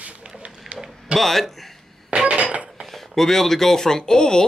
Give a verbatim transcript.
But we'll be able to go from oval